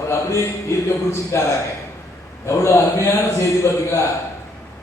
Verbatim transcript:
அவர் அப்படியே இருக்க பிடிச்சிக்கிட்டாராங்க. எவ்வளவு அருமையான செய்தி பார்த்தீங்களா?